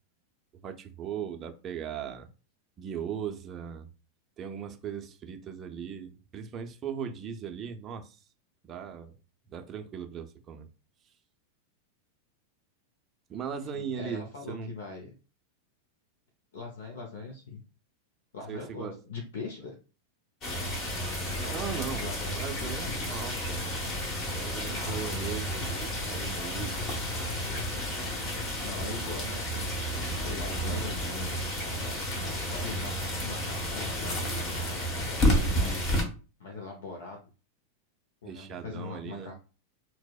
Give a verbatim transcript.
O hot roll, dá pra pegar gyoza, tem algumas coisas fritas ali. Principalmente se for rodízio ali, nossa, dá, dá tranquilo pra você comer. Uma Sim, lasanha é, ela ali, você falou que não. vai. Lasanha, lasanha, sim. Você, Lasanha eu você gosta? gosto. De peixe, né? Não, não, lasanha é normal, pô. Lasanha de bolonhesa, carne moída, Não, eu gosto. sei lá, macarrãozinho. Adoro um maca- um macarrão mais, mais elaborado. Ou não, fazer recheadão uma ali, né? macarrão.